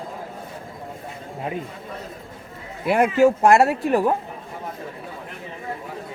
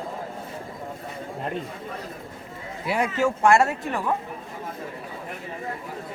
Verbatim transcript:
কেউ পায়রা দেখছিল গো?